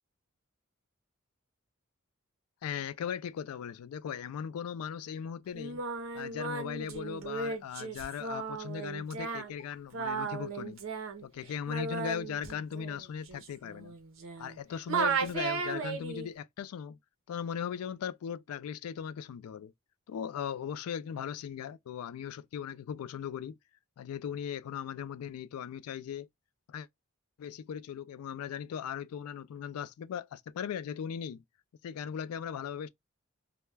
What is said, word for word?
হ্যাঁ, একেবারে ঠিক কথা বলেছো। দেখো, এমন কোনো মানুষ এই মুহূর্তে নেই My আহ, যার মোবাইলে বলো London বা Bridge আহ, is যার আহ, পছন্দের গানের falling মধ্যে down, কেকের গান মানে নথিভুক্ত falling নেই। down. তো কেকে এমন My একজন গায়ক যার গান তুমি না London শুনে Bridge is থাকতেই পারবে না। falling আর down. এত সুন্দর My একজন গায়ক fair যার গান তুমি যদি lady. একটা শোনো, তোমার মনে হবে যেমন তার পুরো ট্র্যাক লিস্টটাই তোমাকে শুনতে হবে। তো আহ, অবশ্যই একজন ভালো সিঙ্গার, তো আমিও সত্যি ওনাকে খুব পছন্দ করি। আর যেহেতু উনি এখনো আমাদের মধ্যে নেই, তো আমিও চাই যে ওনাকে বেশি করে চলুক। এবং আমরা জানি তো আর হয়তো ওনার নতুন গান তো আসবে, পা- আসতে পারবে না যেহেতু উনি নেই। তো সেই গানগুলোকে আমরা ভালোভাবে